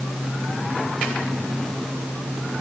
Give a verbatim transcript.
(no speech)